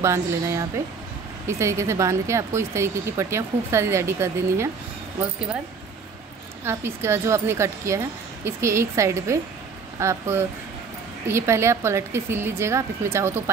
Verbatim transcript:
बांध लेना है यहाँ पे। इस तरीके से बांध के आपको इस तरीके की पट्टियाँ खूब सारी रेडी कर देनी है। और उसके बाद आप इसका जो आपने कट किया है इसके एक साइड पे आप ये पहले आप पलट के सिल लीजिएगा। आप इसमें चाहो तो